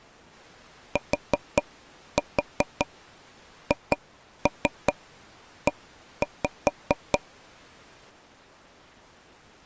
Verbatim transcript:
(no speech)